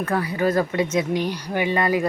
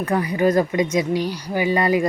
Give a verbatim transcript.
ఇంకా ఈరోజు అప్పుడే జర్నీ వెళ్ళాలి కదా.